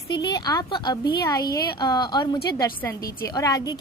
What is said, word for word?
इसीलिए आप अभी आइए और मुझे दर्शन दीजिए। और आगे